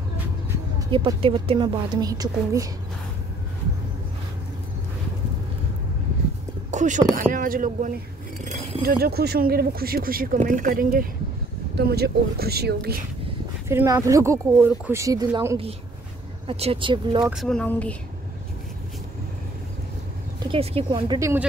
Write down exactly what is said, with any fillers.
ये पत्ते वत्ते मैं बाद में ही चुकूंगी। खुश हो जाना आज लोगों ने, जो जो खुश होंगे वो खुशी खुशी कमेंट करेंगे तो मुझे और खुशी होगी। फिर मैं आप लोगों को और खुशी दिलाऊंगी, अच्छे अच्छे व्लॉग्स बनाऊंगी। ठीक है, इसकी क्वांटिटी मुझे